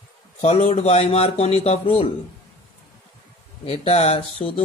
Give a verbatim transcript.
followed by Marconi-Cope rule. এটা শুধু